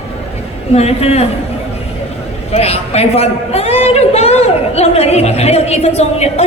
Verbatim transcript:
มาค่ะไปฟันเออถูกต้องเราเหลืออีก还有一分钟